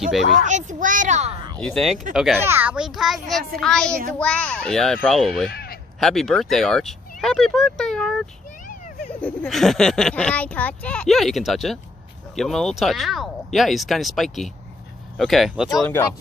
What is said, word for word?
baby. It's wet eye. You think? Okay. Yeah, because its eye is wet. Yeah, probably. Happy birthday, Arch. Happy birthday, Arch. Can I touch it? Yeah, you can touch it. Give him a little touch. Ow. Yeah, he's kind of spiky. Okay, let's Don't let him go.